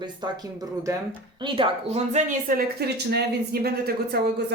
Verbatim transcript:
z takim brudem. I tak, urządzenie jest elektryczne, więc nie będę tego całego